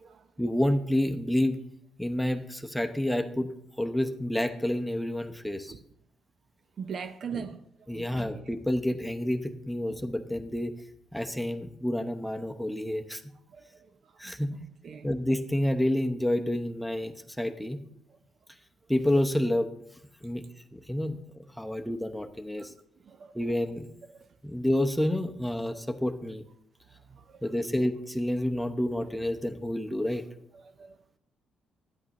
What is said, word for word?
You won't ple- believe in my society I put always black color in everyone's face. Black color. Yeah, people get angry with me also, but then they I say Purana Mano Holi hai. Okay. But this thing I really enjoy doing in my society. People also love me, you know how I do the naughtiness. Even they also you know uh, support me. So they say children will not do naughtiness, then who will do, right?